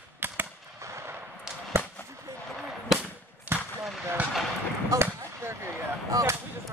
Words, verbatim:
Come on, guys. Oh, they're here, yeah. Oh. Yeah, we just